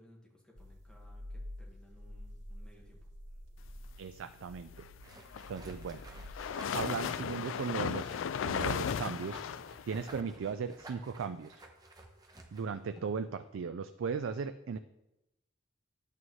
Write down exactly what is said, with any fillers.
anticos que ponen cada, que terminan un, un medio tiempo. Exactamente. Entonces, bueno, hablando con los cambios, tienes permitido hacer cinco cambios durante todo el partido. Los puedes hacer en